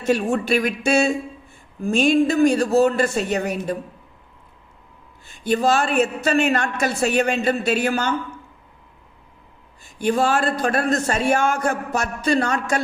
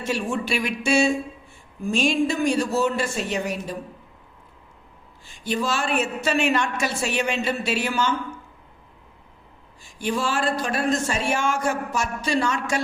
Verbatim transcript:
ஊற்றிவிட்டு மீண்டும் இதுபோன்று செய்ய வேண்டும். இவ்வாறு எத்தனை நாட்கள் செய்ய வேண்டும் தெரியுமா? இவ்வாறு தொடர்ந்து சரியாக பத்து நாட்கள்